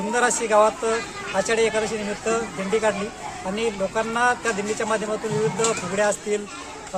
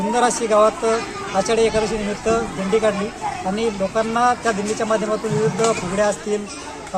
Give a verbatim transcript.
सुंदर अशी गावात आषाढी एकादशी निमित्त दिंडी काढली आणि लोकांना त्या दिंडीच्या माध्यमातून विविध फुगड्या असतील,